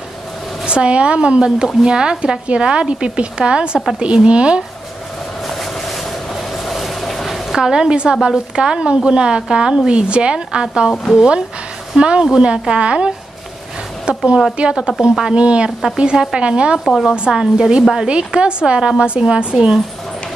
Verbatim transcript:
Saya membentuknya kira-kira dipipihkan seperti ini. Kalian bisa balutkan menggunakan wijen ataupun menggunakan tepung roti atau tepung panir, tapi saya pengennya polosan, jadi balik ke selera masing-masing.